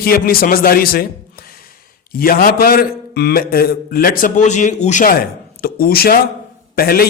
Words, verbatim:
देखिए अपनी समझदारी से, यहां पर लेट सपोज ये उषा है, तो उषा पहले